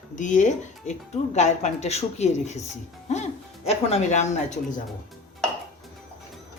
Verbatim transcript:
দিয়ে একটু গায়ের পানিটা শুকিয়ে রেখেছি। হ্যাঁ, এখন আমি রান্নায় চলে যাব।